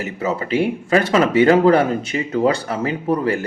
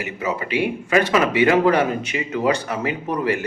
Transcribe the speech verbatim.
property. Friends, మన బీరంగూడ నుంచి towards Ameenpur వెళ్ళే